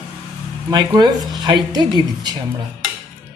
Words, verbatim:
Microwave হাইতে দিয়ে দিচ্ছি আমরা।